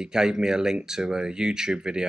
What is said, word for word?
He gave me a link to a YouTube video